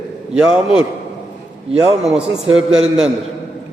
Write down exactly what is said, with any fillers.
Yağmur yağmamasının sebeplerindendir.